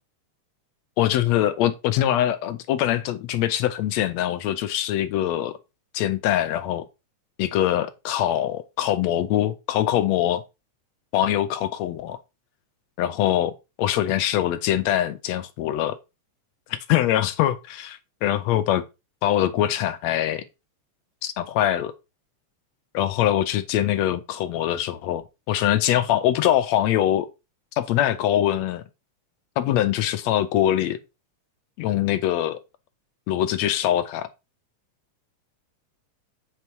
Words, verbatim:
我就是我，我今天晚上呃我本来准准备吃的很简单，我说就吃一个煎蛋，然后一个烤烤蘑菇、烤口蘑、黄油烤口蘑，然后我首先是我的煎蛋煎糊了，然后然后把把我的锅铲还铲坏了，然后后来我去煎那个口蘑的时候，我首先煎黄，我不知道黄油它不耐高温，它不能就是放到锅里用那个炉子去烧它。